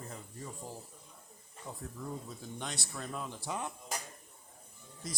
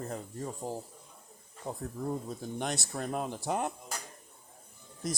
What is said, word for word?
We have beautiful coffee brewed with a nice crema on the top. Please